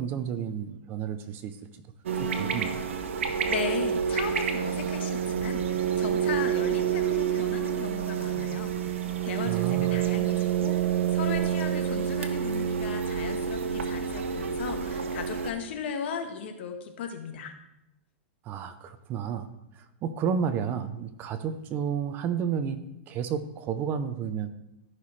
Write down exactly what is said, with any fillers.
긍정적인 변화를 줄 수 있을지도 궁금해요. 네, 처음에 염색하시지만 점차 열린 태도로 변하는 경우가 많아요. 대화 주제가 다양해지고 서로의 취향을 존중하는 분위기가 자연스럽게 자리 잡으면서 가족 간 신뢰와 이해도 깊어집니다. 아, 그렇구나. 어, 그런 말이야. 이 가족 중 한두 명이 계속 거부감을 보이면